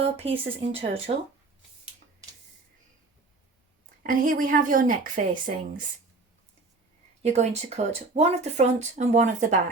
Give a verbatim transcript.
Four pieces in total. And here we have your neck facings. You're going to cut one of the front and one of the back.